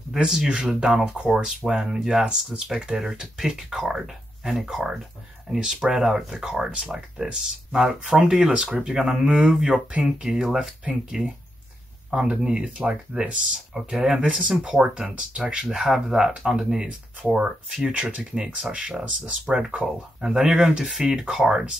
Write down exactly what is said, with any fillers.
This is usually done, of course, when you ask the spectator to pick a card, any card, and you spread out the cards like this. Now, from dealer script, you're gonna move your pinky, your left pinky, underneath like this, okay? And this is important to actually have that underneath for future techniques such as the spread call. And then you're going to feed cards